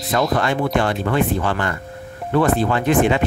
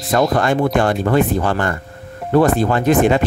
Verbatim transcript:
小可爱木雕，你们会喜欢吗？如果喜欢就写在评